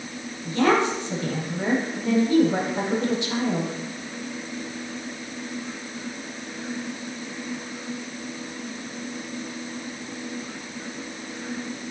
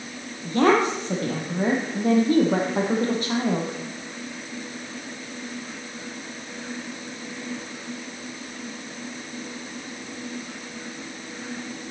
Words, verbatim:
"Yes," said the emperor, and then he wept like a little child.